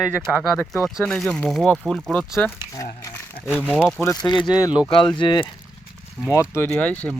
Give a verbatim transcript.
এই যে কাকা দেখতে পাচ্ছেন এই যে মহুয়া ফুল কুড়োচ্ছে, এই মহুয়া ফুলের থেকে যে লোকাল যে মদ তৈরি হয় সেই